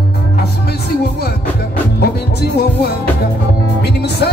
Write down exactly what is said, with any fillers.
As me see what work, or me see what work, minimum.